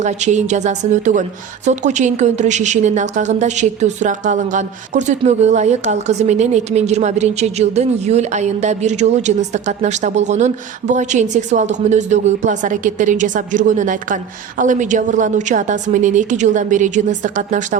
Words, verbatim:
чейин жазасын өтөгөн. Сотко чейинки өндүрүш ишинин алкагында шектүү суракка алынган. Көрсөтмөгө ылайык ал кызы менен эки миң жыйырма биринчи жылдын июль айында бир жолу жыныстык катнашта болгонун, буга чейин сексуалдык мүнөздөгү ыплас аракеттерин жасап жүргөнүн айткан. Ал эми жабырлануучу атасы менен эки жылдан бери жыныстык катнашта